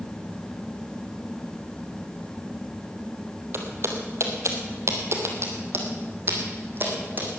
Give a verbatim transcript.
(no speech)